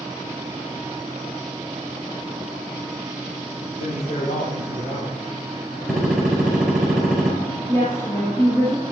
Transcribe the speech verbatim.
Didn't hear it all. Yes, he was